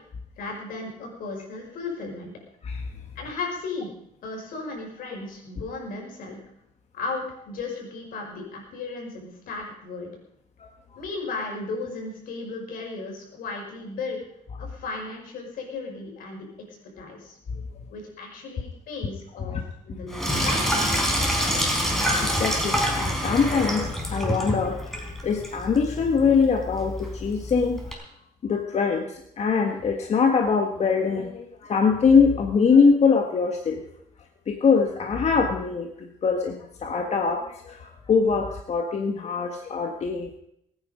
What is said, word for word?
rather than a personal fulfillment. And I have seen uh, so many friends burn themselves out just to keep up the appearance in the startup world. Meanwhile, those in stable careers quietly build a financial security and the expertise, which actually pays off in the long run. Exactly. Sometimes I wonder, is ambition really about the chasing the trends and it's not about building something uh, meaningful of yourself? Because I have made people in startups who works fourteen hours a day